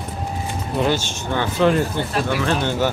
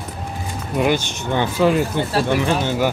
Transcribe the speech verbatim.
Речі, а що ж тут до мене, да?